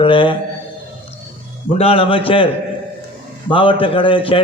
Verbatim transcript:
முன்னாள் அமைச்சர் மாவட்ட கழக செயலாளர்